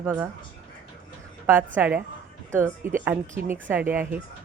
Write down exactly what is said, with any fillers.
बघा पाच साड्या, तर इथे आणखीन एक साडी आहे